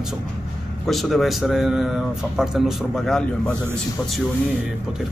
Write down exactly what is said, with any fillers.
Insomma, questo deve essere, fa parte del nostro bagaglio in base alle situazioni e poter